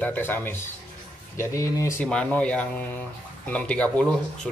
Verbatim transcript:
kita tes amis. Jadi ini Shimano yang enam tiga puluh